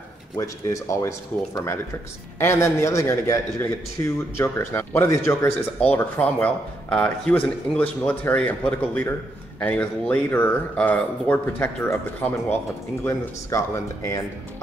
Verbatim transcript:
which is always cool for magic tricks. And then the other thing you're gonna get is you're gonna get two jokers. Now, one of these jokers is Oliver Cromwell. Uh, he was an English military and political leader, and he was later uh, Lord Protector of the Commonwealth of England, Scotland, and